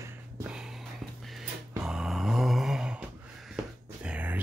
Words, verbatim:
(no speech)